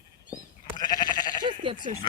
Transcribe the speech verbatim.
Wszystkie przyszły.